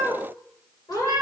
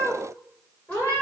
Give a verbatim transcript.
(no speech)